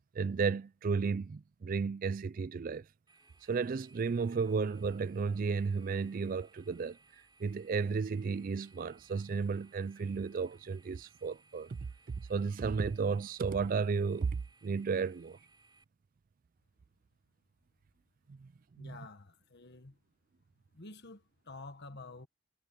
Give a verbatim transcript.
and that truly bring a city to life. So let us dream of a world where technology and humanity work together, with every city is smart, sustainable, and filled with opportunities for all. So these are my thoughts. So what are you need to add more? Yeah, eh, we should talk about